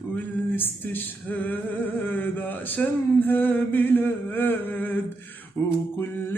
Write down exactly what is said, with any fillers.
والاستشهاد عشانها بلاد وكل